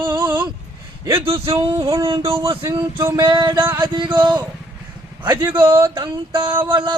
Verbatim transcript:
ఎదు సింహుండు వసించు మేడ అదిగో అదిగో దంతావళ